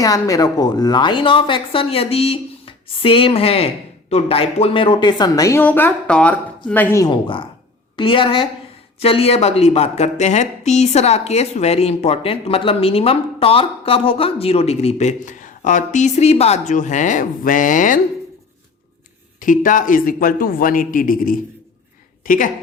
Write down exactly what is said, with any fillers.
ध्यान में रखो, लाइन ऑफ एक्शन यदि सेम है तो डाइपोल में रोटेशन नहीं होगा, टॉर्क नहीं होगा। क्लियर है? चलिए अब अगली बात करते हैं। तीसरा केस वेरी इंपॉर्टेंट, मतलब मिनिमम टॉर्क कब होगा? जीरो डिग्री पे। और तीसरी बात जो है, when theta is equal to one eighty degree. ठीक है।